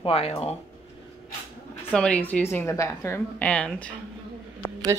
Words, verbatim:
while somebody's using the bathroom, and the